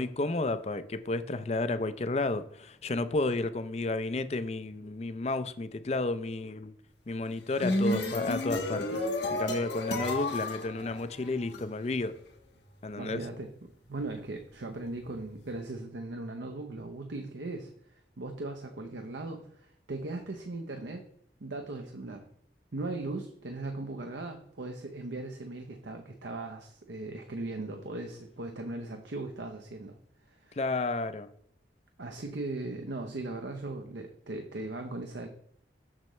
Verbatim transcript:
muy cómoda para que puedes trasladar a cualquier lado. Yo no puedo ir con mi gabinete, mi, mi mouse, mi teclado, mi, mi monitor a, todos, a todas partes. En cambio con la notebook la meto en una mochila y listo, me olvido. ¿Entendés? Olvídate. Bueno, es que yo aprendí con, gracias a tener una notebook, lo útil que es. Vos te vas a cualquier lado, te quedaste sin internet, datos del celular. No hay luz, tenés la compu cargada, podés enviar ese mail que, estaba, que estabas eh, escribiendo, podés, podés terminar ese archivo que estabas haciendo. Claro. Así que, no, sí, la verdad yo le, te, te van con esa